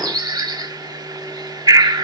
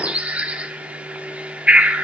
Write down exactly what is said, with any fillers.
(no speech)